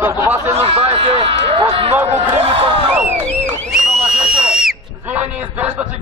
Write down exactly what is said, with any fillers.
За това се нуждаете от много грим и парфюм. Вие не изглеждате